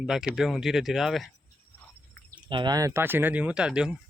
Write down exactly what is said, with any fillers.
બાકી ભેહું ધીરે ધીરે આવે હવે આને પાછી નદી ઉતારી દેવું।